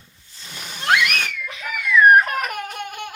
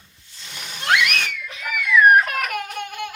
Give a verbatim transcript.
(no speech)